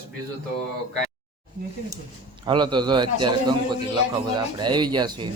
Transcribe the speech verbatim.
બીજું તો કાંઈ હાલો. તો જો અત્યારે કંકોત્રી લખવા બધા આપણે આવી ગયા છીએ.